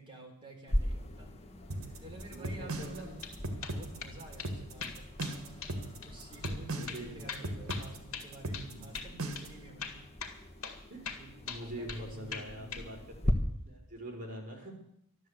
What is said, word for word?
क्या होता है क्या नहीं होता। चलो फिर भाई आप मतलब बहुत मज़ा आया कुछ सीखने को मिला के बारे में, खासकर बेसिकली में मुझे बहुत मज़ा आया आपसे बात करके। ज़रूर बनाना।